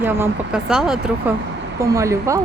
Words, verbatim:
Я вам показала, трохи помалювала.